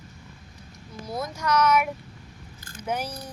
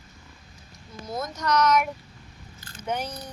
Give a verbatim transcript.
મોહનથાળ, દહીં,